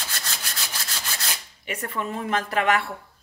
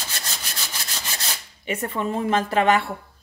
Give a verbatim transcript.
Ese fue un muy mal trabajo.